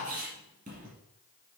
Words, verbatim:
(no speech)